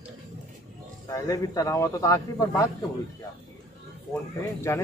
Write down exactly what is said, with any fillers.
पहले भी तना हुआ तो आखिरी पर बात क्यों हुई थी फोन पे जाने